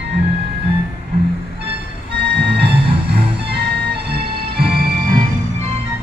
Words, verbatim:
(no speech)